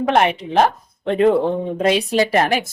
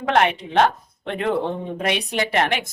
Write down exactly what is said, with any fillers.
Simple ആയിട്ടുള്ള ഒരു bracelet ആണ്.